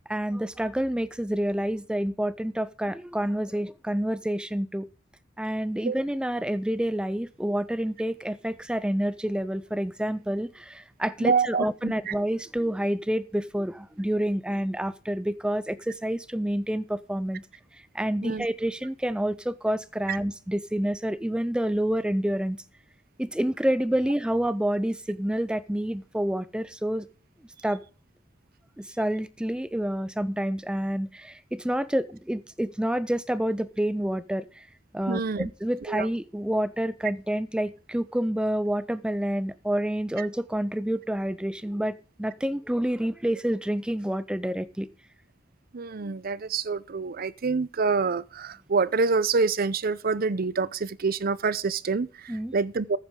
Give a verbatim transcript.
And the struggle makes us realize the importance of co- conversation conversation too. And even in our everyday life, water intake affects our energy level. For example, athletes are often advised to hydrate before, during, and after because exercise to maintain performance. And Hmm. dehydration can also cause cramps, dizziness, or even the lower endurance. It's incredibly how our bodies signal that need for water so stub saltly uh, sometimes. And it's not ju- it's it's not just about the plain water. uh, Hmm. Fruits with Yeah. high water content like cucumber, watermelon, orange also contribute to hydration, but nothing truly replaces drinking water directly. Hmm, that is so true. I think uh, water is also essential for the detoxification of our system. Mm. Like the body